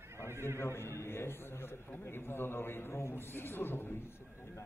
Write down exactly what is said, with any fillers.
Par les éleveurs de l'I S, et vous en aurez donc six aujourd'hui.